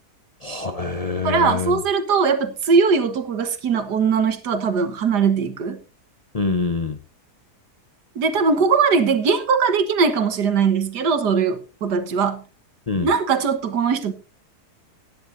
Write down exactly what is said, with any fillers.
はだから、そうえ。すると、やっぱ強い男が好きな女の人は多分離れていく。うん。で、多分ここまでで言語化できないかもしれないんですけど、そういう子たちは。うん。なんかちょっとこの人